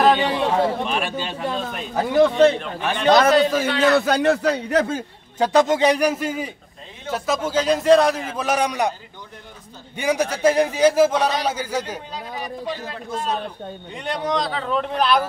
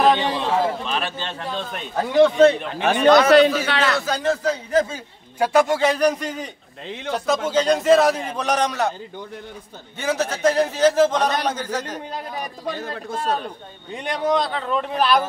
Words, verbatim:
అన్ని వస్తాయి అన్ని వస్తాయి అన్ని వస్తాయి ఇదే చెత్తపూక ఏజెన్సీ ఇది చెత్తపూక ఏజెన్సీ రాదు ఇది బొల్లారంలా దీనంతా చెత్త ఏజెన్సీ ఏదో బొల్లారంలా వీళ్ళేమో అక్కడ రోడ్డు మీద